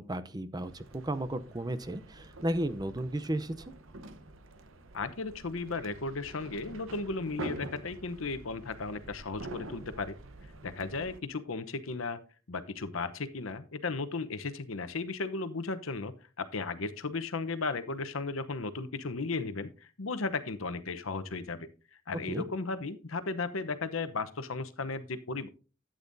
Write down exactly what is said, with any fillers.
পাখি বা হচ্ছে পোকামাকড় কমেছে নাকি নতুন কিছু এসেছে? আগের ছবি বা রেকর্ডের সঙ্গে নতুনগুলো মিলিয়ে দেখাটাই কিন্তু এই পন্থাটা অনেকটা সহজ করে তুলতে পারে। দেখা যায় কিছু কমছে কিনা বা কিছু বাড়ছে কিনা, এটা নতুন এসেছে কিনা, সেই বিষয়গুলো বোঝার জন্য আপনি আগের ছবির সঙ্গে বা রেকর্ডের সঙ্গে যখন নতুন কিছু মিলিয়ে নিবেন, বোঝাটা কিন্তু অনেকটাই সহজ হয়ে যাবে। আর ওকে। এরকম ভাবেই ধাপে ধাপে দেখা যায় বাস্তু সংস্থানের যে পরিবর্তন